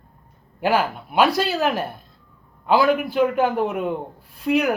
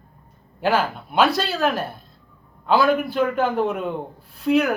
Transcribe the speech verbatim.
ஏன்னா மனுஷங்க தானே, அவனுக்குன்னு சொல்லிட்டு அந்த ஒரு ஃபீல்